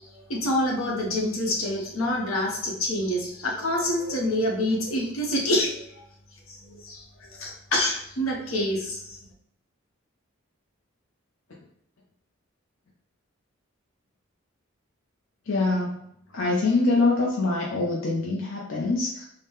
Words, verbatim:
It's all about the gentle steps, not drastic changes. A constant linear beats intensity in that case. Yeah, I think a lot of my overthinking happens